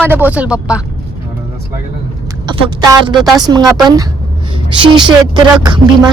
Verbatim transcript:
मध्ये पोहोचल पप्पा. फक्त अर्धा तास मग आपण श्री क्षेत्र भीमा